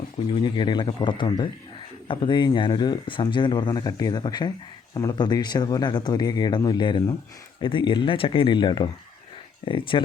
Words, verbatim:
കുഞ്ഞു കുഞ്ഞു കേടുകളൊക്കെ പുറത്തുണ്ട്. അപ്പോൾ ഇത് ഞാനൊരു സംശയത്തിൻ്റെ പുറത്താണ് കട്ട് ചെയ്തത്. പക്ഷേ നമ്മൾ പ്രതീക്ഷിച്ചതുപോലെ അകത്ത് വലിയ കേടൊന്നും ഇല്ലായിരുന്നു. ഇത് എല്ലാ ചക്കയിലും ഇല്ല കേട്ടോ. ചില